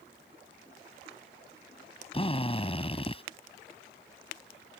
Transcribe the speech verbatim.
(no speech)